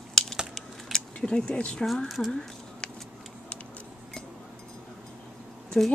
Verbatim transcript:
Do you like that straw, huh?